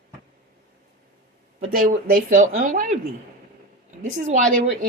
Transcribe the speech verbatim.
But they, they felt unworthy. This is why they were in